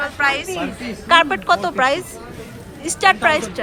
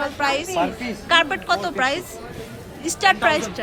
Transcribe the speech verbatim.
price carpet কত price start price